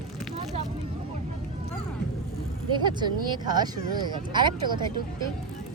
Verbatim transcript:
দেখেছো নিয়ে খাওয়া শুরু হয়ে গেছে। আর একটা কোথায় টুকটি